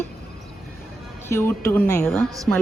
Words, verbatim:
క్యూట్గా ఉన్నాయి కదా, స్మెల్